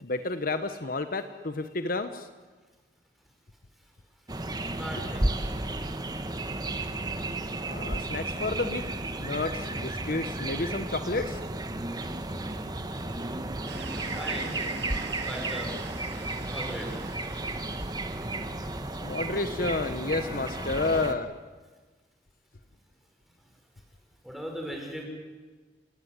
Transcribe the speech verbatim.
Better grab a small pack, two hundred fifty grams. Snacks for the week, nuts, biscuits, maybe some chocolates. Moderation, yes, master. What about the veg dip?